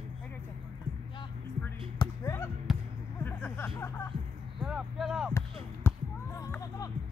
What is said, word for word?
Yeah. He's pretty. Get up, get up.